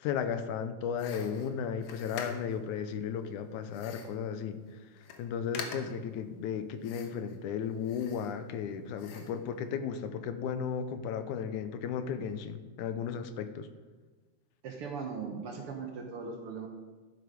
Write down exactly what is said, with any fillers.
se la gastaban toda de una y pues era medio predecible lo que iba a pasar, cosas así. Entonces, pues, ¿qué, qué, qué- qué tiene diferente el WoW? Que, o sea, ¿por, por qué te gusta? ¿Por qué es bueno comparado con el Gen? ¿Por qué es mejor que el Genshin en algunos aspectos? Es que, mano, básicamente todos los problemas